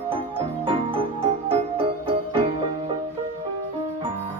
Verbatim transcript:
(no speech)